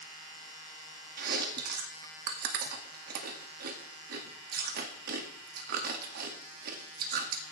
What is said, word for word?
(no speech)